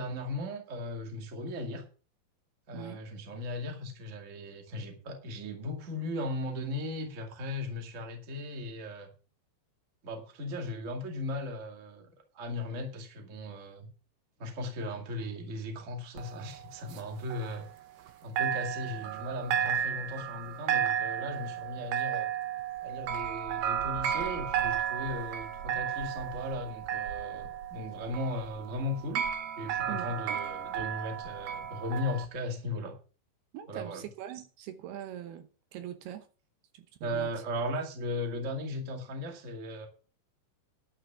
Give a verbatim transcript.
Dernièrement, heu, je me suis remis à lire. Ouais. Heu, je me suis remis à lire parce que j'avais enfin j'ai pas j'ai beaucoup lu à un moment donné et puis après je me suis arrêté et heu, bah, pour tout dire, j'ai eu un peu du mal, heu, à m'y remettre parce que bon, heu, enfin je pense que un peu les les écrans tout ça, ça ça m'a un peu, heu, un peu cassé. J'ai eu du mal à me concentrer longtemps sur un bouquin, mais donc heu, là je me suis remis à lire, heu, à lire des des policiers et puis j'ai trouvé, heu, trois quatre livres sympas là donc heu, donc vraiment, heu, vraiment cool et je suis content de D'accord. de m'y mettre, heu, remis en tout cas à ce niveau-là. Ouais, Voilà, tu voilà. c'est quoi c'est quoi, heu, quel auteur? Si tu peux peux m'en Heu, dire alors là, c'est le le dernier que j'étais en train de lire, c'est, heu